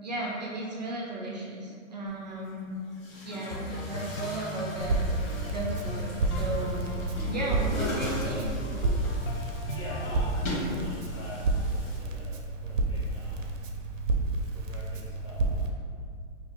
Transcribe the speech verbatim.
Yeah, it, it's really delicious. Um, yeah, let's talk about the the food. So yeah, what do you think? Yeah, no, I agree with that. Uh, with the, uh, with breakfast, uh,